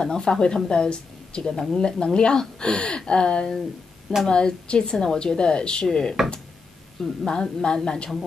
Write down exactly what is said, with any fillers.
可能发挥他们的这个能能量。呃，那么这次呢，我觉得是嗯蛮蛮蛮成功。